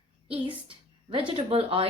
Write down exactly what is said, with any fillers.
East, vegetable oil